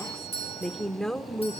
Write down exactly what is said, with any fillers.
making no movement.